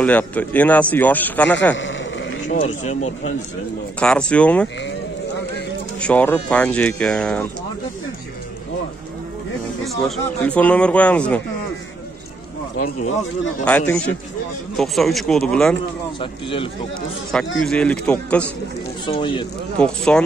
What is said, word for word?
Qilyapti. Enasi yoshi qanaqa? Chorisi ham bor, panjasi ham bor. Qarisi yo'qmi? Chori panja ekan. Telefon nomer qo'yamizmi? Aytingchi. to'qson uch kodi bilan sakkiz yuz ellik to'qqiz sakkiz yuz ellik to'qqiz to'qson